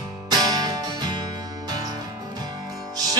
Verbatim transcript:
(no speech)